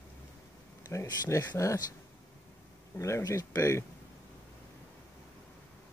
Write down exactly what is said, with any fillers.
Don't sniff that. Nobody's boo.